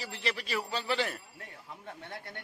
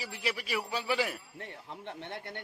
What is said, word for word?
BJP की हुकूमत बने। नहीं, हम मेरा कहने